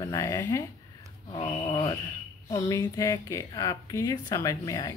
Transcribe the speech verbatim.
बनाया है और उम्मीद है कि आपकी ये समझ में आएगी।